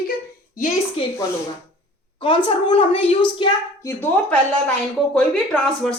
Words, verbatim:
ठीक है, ये इसके इक्वल होगा। कौन सा रूल हमने यूज किया कि दो पैरेलल लाइन को कोई भी ट्रांसवर्स